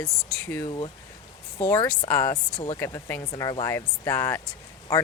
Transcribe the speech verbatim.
is to force us to look at the things in our lives that